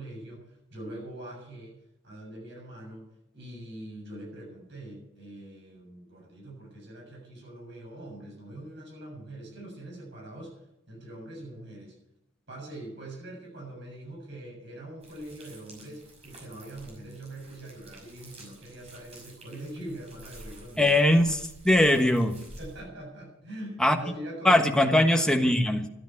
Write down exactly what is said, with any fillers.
Yo luego bajé a donde mi hermano y yo le pregunté, eh, gordito, ¿por qué será que aquí solo veo hombres? No veo ni una sola mujer, es que los tienen separados entre hombres y mujeres. Parce, ¿puedes creer que cuando me dijo que era un colegio de hombres y que no había mujeres, yo me puse a llorar y dije que no quería estar en ese colegio y mi hermana me dijo, ¿en serio? Ah, parce, ¿cuántos años tenían?